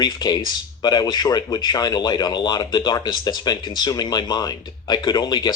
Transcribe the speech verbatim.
briefcase, but I was sure it would shine a light on a lot of the darkness that's been consuming my mind. I could only guess